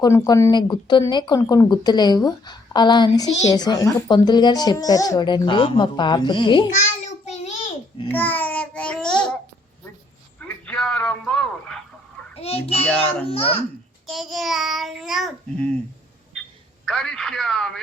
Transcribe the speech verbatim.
కొన్ని కొన్ని గుర్తున్నాయి, కొన్ని కొన్ని గుర్తులేవు. అలా అనేసి చేసాం. ఇంకా పంతులు గారు చెప్పారు చూడండి మా పాపకి విద్యారంగం